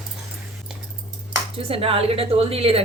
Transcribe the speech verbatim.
చూసారా ఆలుగడ్డ తోలు తీయలేదండి.